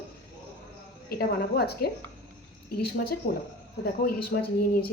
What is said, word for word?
এটা বানাবো আজকে ইলিশ মাছের পোলাও। তো দেখো ইলিশ মাছ নিয়ে নিয়েছি